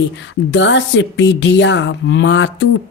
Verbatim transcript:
दस पीढ़ियाँ मातु